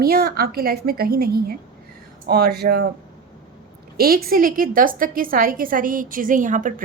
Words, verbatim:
मियाँ आपके लाइफ में कहीं नहीं है और एक से लेके दस तक के सारी की सारी चीज़ें यहाँ पर